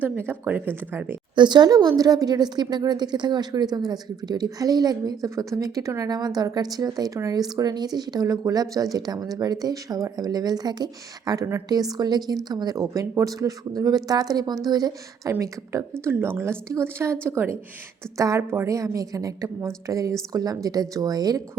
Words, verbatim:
সুন্দর মেকআপ করে ফেলতে পারবে। তো চলো বন্ধুরা, ভিডিওটা স্কিপ না করে দেখতে থাকো। আশা করি তোমাদের আজকের ভিডিওটি ভালোই লাগবে। তো প্রথমে একটি টোনার আমার দরকার ছিল, তাই টোনার ইউজ করে নিয়েছি। সেটা হলো গোলাপ জল, যেটা আমাদের বাড়িতে সবার অ্যাভেলেবেল থাকে। আর টোনারটা ইউজ করলে কিন্তু আমাদের ওপেন পোর্সগুলো সুন্দরভাবে তাড়াতাড়ি বন্ধ হয়ে যায়, আর মেকআপটাও কিন্তু লং লাস্টিং হতে সাহায্য করে। তো তারপরে আমি এখানে একটা ময়েশ্চারাইজার ইউজ করলাম, যেটা জয়ের